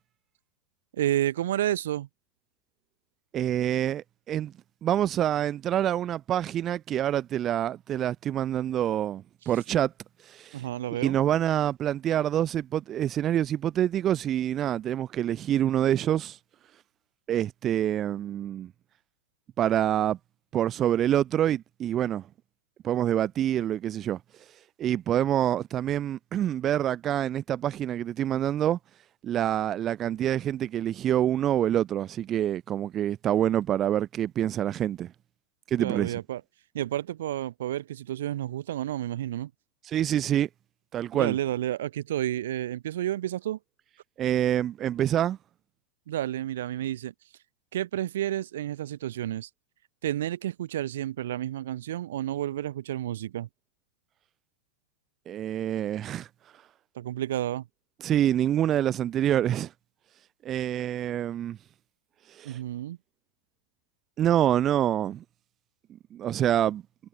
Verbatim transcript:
Eh, ¿cómo era eso? Eh, en- vamos a entrar a una página que ahora te la, te la estoy mandando por chat Ajá, la y veo. nos van a plantear dos hipo- escenarios hipotéticos y nada, tenemos que elegir uno de ellos este, mm, para por sobre el otro y, y bueno, podemos debatirlo y qué sé yo. Y podemos también ver acá en esta página que te estoy mandando la, la cantidad de gente que eligió uno o el otro. Así que como que está bueno para ver qué piensa la gente. ¿Qué te Claro, y, parece? apa- y aparte para ver qué situaciones nos gustan o no, me imagino, ¿no? Sí, sí, sí, tal cual. Dale, dale, aquí estoy. Eh, ¿empiezo yo? ¿Empiezas tú? Eh, ¿empezá? Dale, mira, a mí me dice, ¿qué prefieres en estas situaciones? ¿Tener que escuchar siempre la misma canción o no volver a escuchar música? Eh, Está complicado, ¿va? sí, ninguna de las anteriores. Em, Ujú. no, no. O sea,